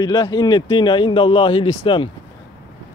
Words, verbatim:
İnneddîne indallâhil İslam.